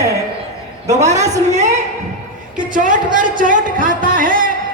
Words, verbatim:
दोबारा सुनिए कि चोट पर चोट खाता है